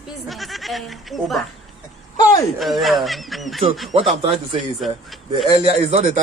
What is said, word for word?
Business. Uh, Uber. Uber. Hi. Uh, yeah. So what I'm trying to say is, uh, the earlier is not the time.